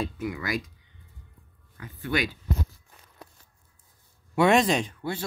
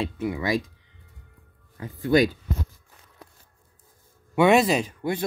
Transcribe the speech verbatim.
thing, right? I wait. Where is it? Where's the